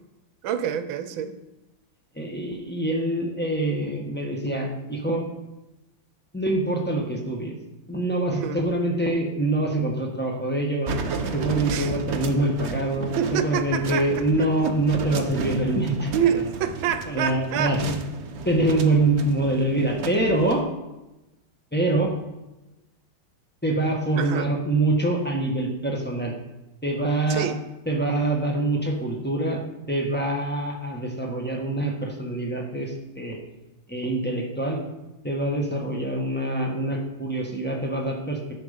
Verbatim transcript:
Ok, ok, sí. Eh, y él eh, me decía, hijo, no importa lo que estudies, no vas, Ujú. seguramente no vas a encontrar trabajo de ello, seguramente va a estar muy mal pagado, seguramente no, no te va a servir realmente para, para tener un buen modelo de vida, pero, pero te va a Ajá. formar mucho a nivel personal, te va, Sí. te va a dar mucha cultura, te va a desarrollar una personalidad este, eh, intelectual, te va a desarrollar una, una curiosidad, te va a dar perspectiva